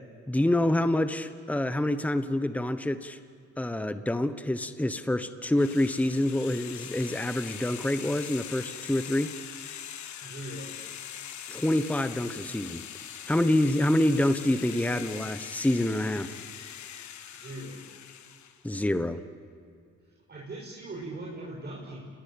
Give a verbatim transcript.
Do you know how much, uh, how many times Luka Doncic uh, dunked his his first two or three seasons? What his, his average dunk rate was in the first two or three? twenty-five dunks a season. How many how many dunks do you think he had in the last season and a half? Zero. I did see where he wasn't ever dunking.